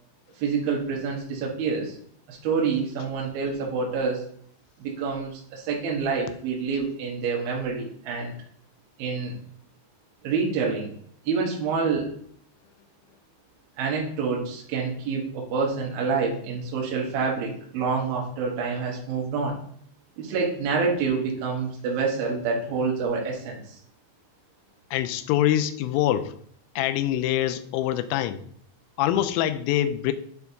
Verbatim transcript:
physical presence disappears. A story someone tells about us becomes a second life we live in their memory and in retelling. Even small anecdotes can keep a person alive in social fabric long after time has moved on. It's like narrative becomes the vessel that holds our essence. And stories evolve, adding layers over the time, almost like they brick